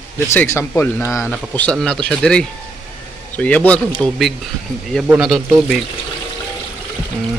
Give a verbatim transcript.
let's say example na napapusa na nato siya dire. So iyabo na tong tubig, iyabo na tong tubig. Um,